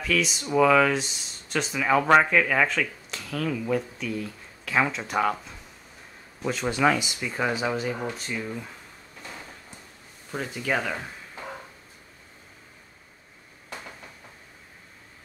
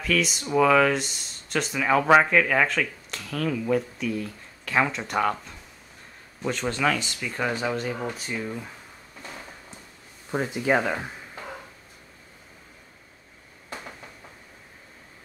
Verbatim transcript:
piece was just an L bracket. It actually came with the countertop, which was nice because I was able to put it together.